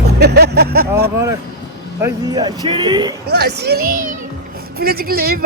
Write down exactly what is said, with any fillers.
Ah, vale. Ay, Siri. Ah, Siri. Pinag-claim.